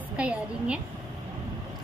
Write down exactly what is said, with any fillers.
Kayarin ya.